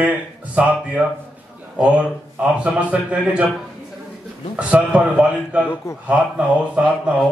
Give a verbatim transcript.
साथ दिया और आप समझ सकते हैं कि जब सर पर वालिद का हाथ ना हो, साथ ना हो,